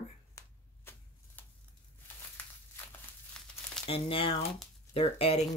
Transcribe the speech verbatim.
And now they're adding